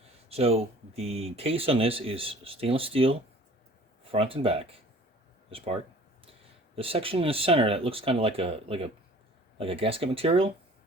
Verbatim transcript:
So the case on this is stainless steel, front and back. This part. The section in the center that looks kind of like a like a like a gasket material.